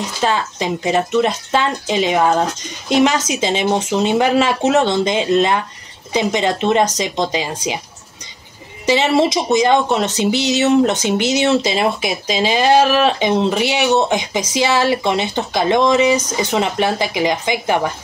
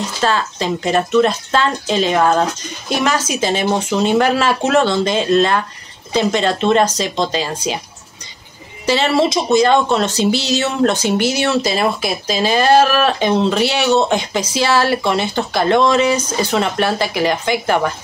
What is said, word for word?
estas temperaturas tan elevadas, y más si tenemos un invernáculo donde la temperatura se potencia. Tener mucho cuidado con los Cymbidium. Los Cymbidium tenemos que tener un riego especial con estos calores. Es una planta que le afecta bastante